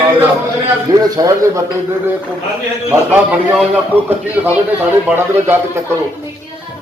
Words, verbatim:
ਜਿਹੜੇ ਸ਼ਹਿਰ ਦੇ ਬੱਚੇ ਜਿਹੜੇ ਬਾਤਾਂ ਬਣੀਆਂ ਹੋਈਆਂ ਕੋਈ ਕੱਚੀ ਦਿਖਾਵੇ ਤੇ ਸਾਡੇ ਬਾੜਾਂ ਦੇ ਵਿੱਚ ਜਾ ਕੇ ਚੈੱਕ ਕਰੋ।